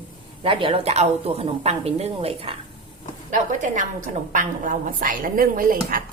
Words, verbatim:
แล้วเดี๋ยวเราจะเอาตัวขนมปังไปนึ่งเลยค่ะเราก็จะนำขนมปังของเรามาใส่และนึ่งไว้เลยค่ะ